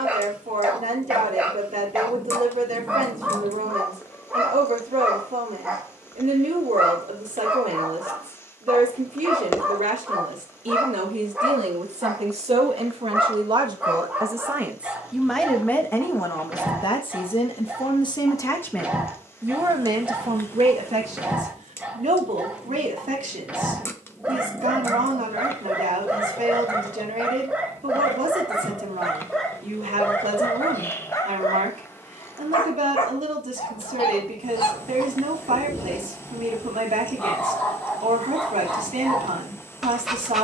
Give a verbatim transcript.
Therefore none doubted but that they would deliver their friends from the Romans and overthrow the foeman. In the new world of the psychoanalysts, there is confusion for the rationalist, even though he is dealing with something so inferentially logical as a science. You might have met anyone almost at that season and formed the same attachment. You are a man to form great affections. Noble, great affections. He has gone wrong on earth, no doubt, has failed and degenerated, but what was it that sent him wrong? You have a pleasant room, I remark, and look about a little disconcerted because there is no fireplace for me to put my back against, or hearthrug to stand upon. Past the